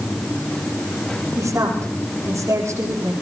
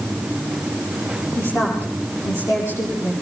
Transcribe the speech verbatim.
He stopped and stared stupidly.